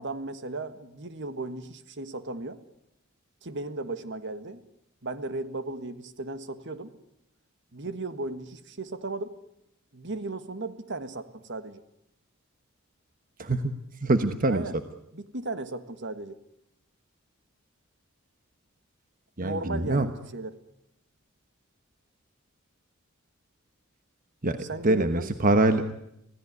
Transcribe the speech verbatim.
Adam mesela bir yıl boyunca hiçbir şey satamıyor. Ki benim de başıma geldi. Ben de Redbubble diye bir siteden satıyordum. Bir yıl boyunca hiçbir şey satamadım. Bir yılın sonunda bir tane sattım sadece. Sadece bir tane mi Aynen. sattın? Bir, bir tane sattım sadece. Yani Normal yani bu tip bilmiyorum. şeyler. Ya Sence ne denemesi biraz? parayla